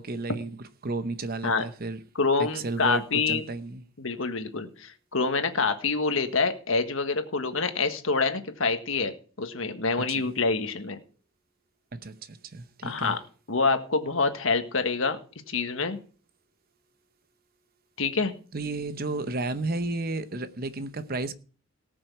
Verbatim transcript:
अकेला ही क्रोम ही चला लेता हाँ, है, फिर क्रोम एक्सेल वर्ड काफी, कुछ चलता ही नहीं। बिल्कुल बिल्कुल, क्रोम है ना काफी वो लेता है, एज वगैरह खोलोगे ना, एज थोड़ा है ना किफायती है उसमें मेमोरी अच्छा यूटिलाइजेशन में। अच्छा अच्छा अच्छा, ठीक है। हाँ, वो आपको बहुत हेल्प करेगा इस चीज में। ठीक है। तो ये जो रैम है ये र- लेकिन इनका प्राइस